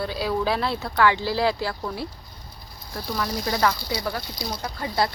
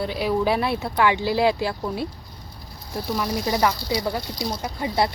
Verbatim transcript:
तर एवढ्या ना इथं काढलेल्या आहेत या कोणी. तर तुम्हाला मी इकडे दाखवते. बघा किती मोठा खड्डा